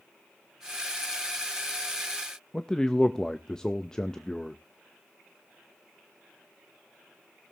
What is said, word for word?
What did he look like, this old gent of yours?